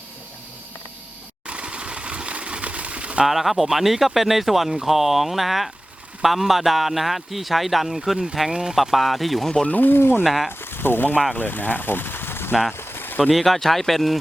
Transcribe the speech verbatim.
อ่าแล้วครับผมอันนี้ก็เป็นในส่วนของนะฮะปั๊มบาดาลนะฮะที่ใช้ดันขึ้นแท้งประปาที่อยู่ข้างบนนู่นนะฮะสูงมากๆเลยนะฮะผมนะตัวนี้ก็ใช้เป็น